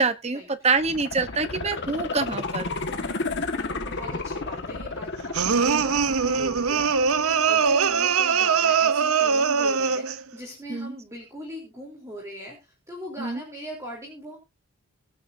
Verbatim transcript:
जाती हूँ, पता ही नहीं चलता कि मैं हूँ कहाँ पर। बहुत अच्छी बात है, ये बात आपने बहुत अच्छी बोली है। अगर हमें कोई गाना ऐसी फ़ीलिंग दे रहा है, जिसमें हुँ, हम बिल्कुल ही गुम हो रहे हैं, तो वो हुँ, गाना मेरे अकॉर्डिंग वो